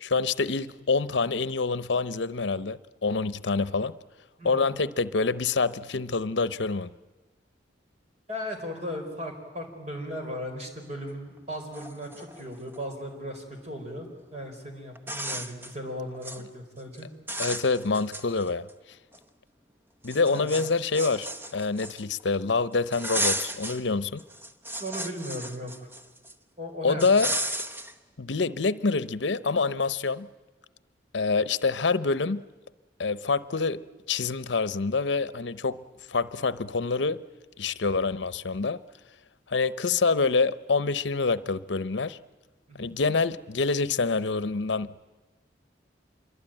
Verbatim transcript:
Şu an işte ilk on tane en iyi olanı falan izledim herhalde. on on iki tane falan. Hı Oradan hı. tek tek böyle bir saatlik film tadında açıyorum onu. Ya evet, orada farklı farklı bölümler var. Yani işte bölüm, bazı bölümler çok iyi oluyor. Bazıları biraz kötü oluyor. Yani senin yaptığın gibi yani güzel olanlara bakıyor sadece. Evet, evet, mantıklı oluyor baya. Bir de ona benzer şey var e, Netflix'te. Love, Death and Robots. Onu biliyor musun? Onu bilmiyorum, yok. O, o ne O da yapıyor? Bla- Black Mirror gibi ama animasyon. E, işte her bölüm e, farklı çizim tarzında ve hani çok farklı farklı konuları işliyorlar animasyonda. Hani kısa böyle on beş yirmi dakikalık bölümler. Hı Hani hı. genel gelecek senaryolarından